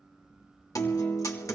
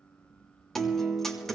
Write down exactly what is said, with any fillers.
(no speech)